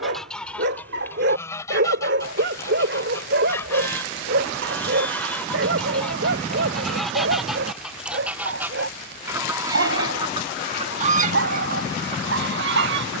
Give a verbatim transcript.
(no speech)